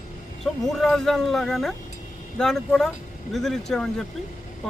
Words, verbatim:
so మూడు రాజధానులు లాగానే దానికి కూడా నిధులు ఇచ్చామని చెప్పి